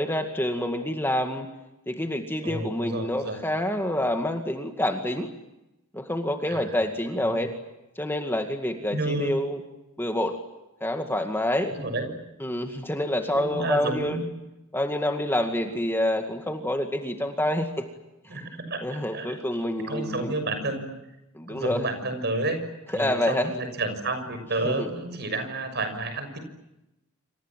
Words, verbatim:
Ra trường mà mình đi làm thì cái việc chi tiêu của Ừm, mình rồi, nó rồi. khá là mang tính cảm tính, nó không có kế hoạch À. tài chính nào hết, cho nên là cái việc, ờ, chi Như tiêu bừa bộn, khá là thoải mái. Đúng rồi đấy. Ừm, cho nên là Nhưng sau mà bao nhiêu giống bao nhiêu năm đi làm việc thì, à, cũng không có được cái gì trong tay. Cuối cùng Thì mình cũng mình giống mình như bản thân cũng đúng giống rồi. như bản thân tớ đấy, À, thì vậy sau hả? khi ra trường xong thì tớ cũng chỉ đang, a, thoải mái ăn Tít.